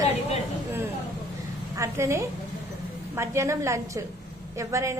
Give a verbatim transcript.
అట్లనే మధ్యాహ్నం లంచ్ ఎవరైనా